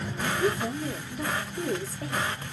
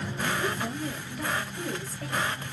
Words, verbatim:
Please don't move. Don't please.